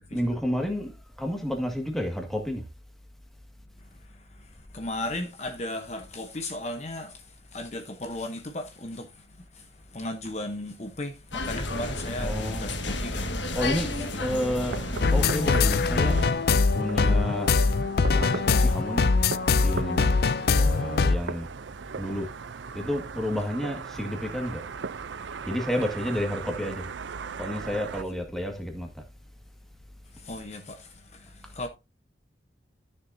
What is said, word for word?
Minggu kemarin kamu sempat ngasih juga ya hard copy-nya? Kemarin ada hard copy soalnya ada keperluan itu Pak untuk pengajuan U P, makanya kemarin saya oh. hard copy. Oh ini, uh, oh ini saya punya diskusi kamu nih ini, uh, yang dulu itu perubahannya signifikan nggak? Jadi saya bacanya dari hard copy aja, soalnya saya kalau lihat layar sakit mata. Oh iya Pak. Kalau